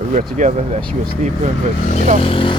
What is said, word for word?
We were together that she was sleeping, but you know,